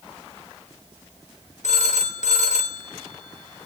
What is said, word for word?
(no speech)